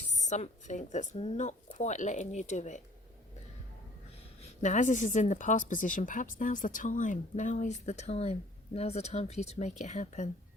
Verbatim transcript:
something that's not quite letting you do it. Now, as this is in the past position, perhaps now's the time. Now is the time. Now's the time for you to make it happen.